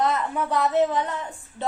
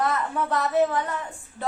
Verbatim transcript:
మా బాబాయ్ వాళ్ళ